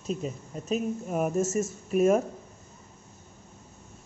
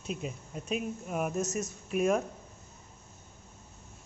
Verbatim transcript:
ठीक है, I think this is clear.